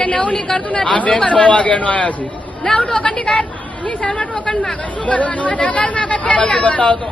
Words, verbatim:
નવું ની કરતું નથી. આ બેન છ વાગ્યાનો આયા છે. ના ઉઠો કંડી કર ની સાલમાં ટોકન માંગે શું કરવાનું? આધાર કાર્ડ માંગે ત્યારે બતાવો તો